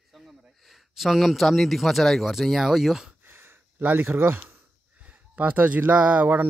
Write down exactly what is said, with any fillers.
सङ्गम चामलिङ दिखुवा चराई घर चाहिँ यहाँ हो। यो लालीखर्क पाँच जिल्ला वडा